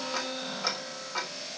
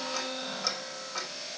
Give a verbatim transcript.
(no speech)